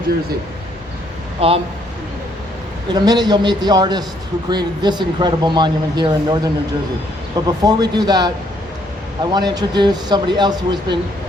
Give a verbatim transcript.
Jersey. Um, in a minute, you'll meet the artist who created this incredible monument here in northern New Jersey. But before we do that, I want to introduce somebody else who has been